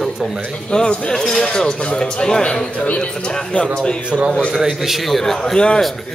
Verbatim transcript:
ook wel mee. Oh, het werkt ook een beetje. Ja, ja. Ja. Vooral, vooral het redigeren. Ja, ja.